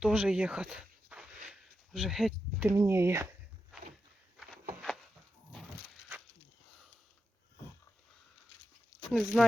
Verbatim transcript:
теж їхати. Вже геть темніє. Не знаю.